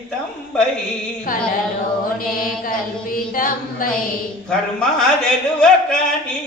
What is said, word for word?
కలలోనే కల్పితంబై కర్మ తెలువకని